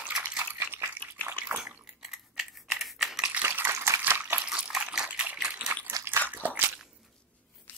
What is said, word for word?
(no speech)